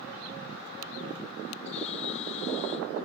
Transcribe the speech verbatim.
(no speech)